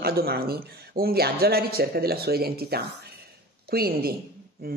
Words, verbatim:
A domani, un viaggio alla ricerca della sua identità. Quindi